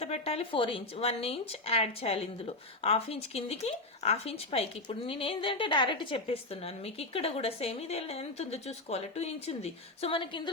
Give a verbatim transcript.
పెట్టాలి, four inch one inch add చేయాలి ఇందులో, హాఫ్ ఇంచ్ కిందికి హాఫ్ ఇంచ్ పైకి. ఇప్పుడు నేను ఏంటంటే డైరెక్ట్ చెప్పేస్తున్నాను మీకు, ఇక్కడ కూడా సేమ్ ఇది ఎంత ఉందో చూసుకోవాలి, టూ ఇంచ్ ఉంది. సో మనకి ఇందులో